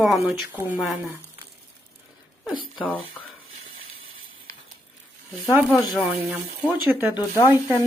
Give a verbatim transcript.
баночку у мене. Ось так. За бажанням. Хочете, додайте.